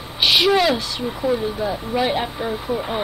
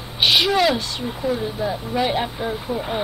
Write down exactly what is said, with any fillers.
just recorded that right after I record. Uh,